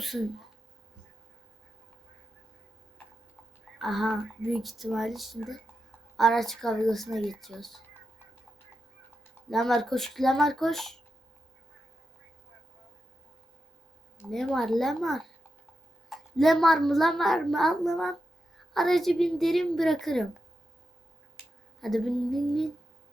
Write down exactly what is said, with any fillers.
musun? Aha, büyük ihtimalle şimdi araç kavgasına geçeceğiz. Lemar koş, Lemar koş. Lemar, Lemar. Lemar mı, Lemar mı anlamam. Aracı bindirim bırakırım. Hadi bin bin bin.